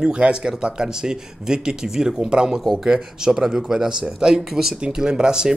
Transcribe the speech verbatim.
mil reais, quero tacar isso aí, ver o que que vira, comprar uma qualquer, só para ver o que vai dar certo. Aí o que você tem que lembrar sempre